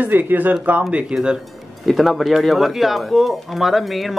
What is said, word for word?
देखिए सर, काम देखिए सर, इतना बढ़िया बढ़िया वर्क किया हुआ है। आपको हमारा मेन